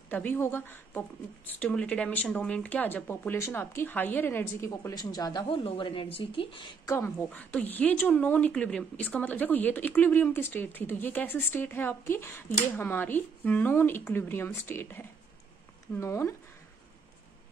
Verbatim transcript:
तभी होगा stimulated emission domain क्या, जब पॉपुलेशन आपकी हायर एनर्जी की पॉपुलेशन ज्यादा हो, लोअर एनर्जी की कम हो। तो ये जो नॉन इक्विलिब्रियम, इसका मतलब देखो ये तो इक्विलिब्रियम की स्टेट थी, तो ये कैसी स्टेट है आपकी, ये हमारी नॉन इक्विलिब्रियम स्टेट है, नॉन